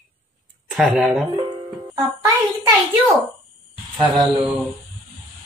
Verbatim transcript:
തരാടാ പപ്പ എനിക്ക് തരൂ. തരാലോ.